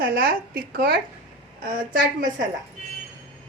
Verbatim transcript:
मसाला, तिखट, चाट मसाला